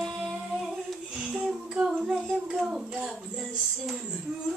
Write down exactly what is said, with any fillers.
Let him go, let him go, God bless him.